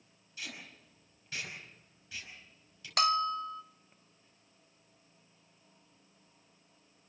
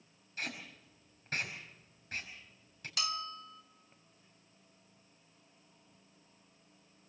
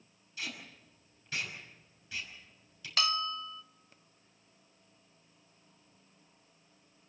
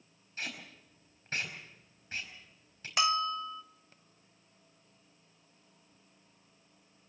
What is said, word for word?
(no speech)